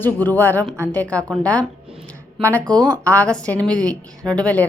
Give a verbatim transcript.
రోజు గురువారం. అంతేకాకుండా మనకు ఆగస్ట్ ఎనిమిది రెండు వేల